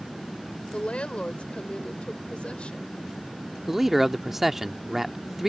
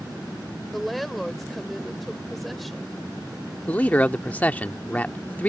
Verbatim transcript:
The landlords come in and took possession. The leader of the procession, wrapped three